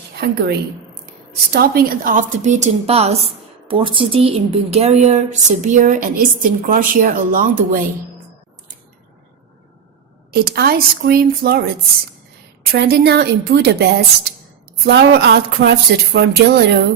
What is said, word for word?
Hungary. Stopping off the beaten path, port city in Bulgaria, Serbia, and Eastern Croatia along the way. Eat ice cream florets. Trending now in Budapest, flower art crafted from gelato